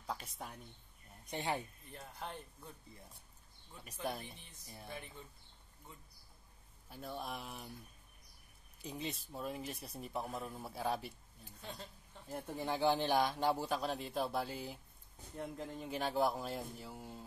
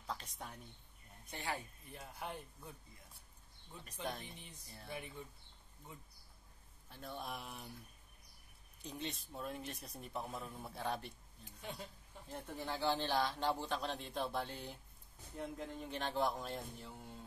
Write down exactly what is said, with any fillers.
Pakistani. Yeah. Say hi. Yeah, hi. Good. Yeah. Good. Pakistani is yeah. very good. Good. Ano, um, English. More English kasi hindi pa ako marunong mag-Arabic. Yan. Yan, ito ginagawa nila. Naabutan ko na dito. Bali, yun, ganun yung ginagawa ko ngayon. Yung